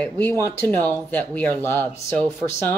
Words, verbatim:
We want to know that we are loved. So for some,